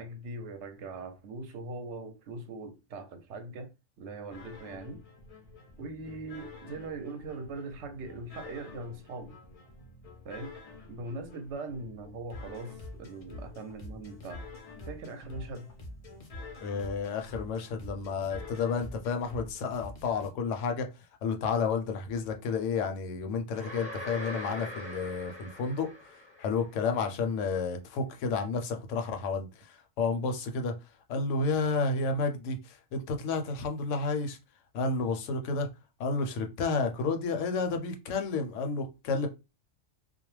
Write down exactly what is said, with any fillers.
دي ويرجع فلوسه هو وفلوسه بتاعت الحاجة اللي هي والدته يعني. وزي ما بيقولوا كده بالبلد الحاج الحق يرجع لأصحابه، فاهم؟ بمناسبة بقى إن هو خلاص أتم المهم بتاعه، فاكر آخر مشهد؟ آه، اخر مشهد لما ابتدى بقى انت فاهم احمد السقا قطعه على كل حاجه، قال له تعالى يا والد انا هحجز لك كده ايه يعني يومين ثلاثه كده انت فاهم هنا معانا في ال- في الفندق. حلو الكلام عشان آه، تفك كده عن نفسك وترحرح يا والد. هو قام بص كده قال له ياه يا مجدي انت طلعت الحمد لله عايش. قال له بص له كده قال له شربتها يا كروديا، ايه ده ده بيتكلم. قال له اتكلم